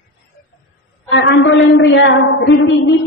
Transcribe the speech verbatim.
आंदोलन रीति